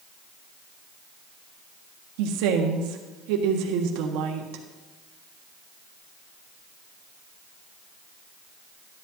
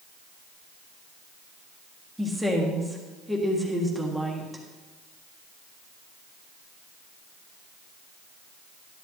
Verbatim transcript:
He sings, it is his delight.